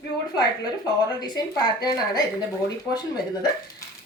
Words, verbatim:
Beautiful ആയിട്ടുള്ള ഒരു floral design pattern ആണ് ഇതിന്റെ ബോഡി പോർഷൻ വരുന്നത്.